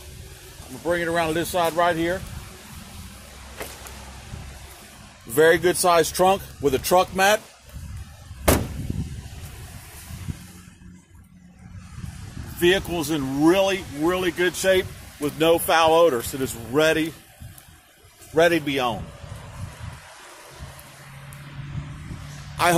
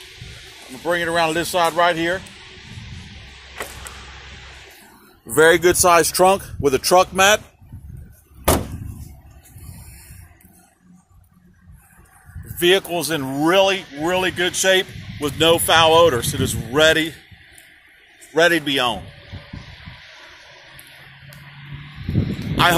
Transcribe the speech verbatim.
I'm gonna bring it around this side right here. Very good sized trunk with a truck mat. Vehicle's in really, really good shape with no foul odors. It is ready, ready to be owned.